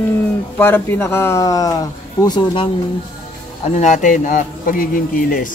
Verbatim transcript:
Parang pinaka puso ng ano natin, uh, pagiging kiles.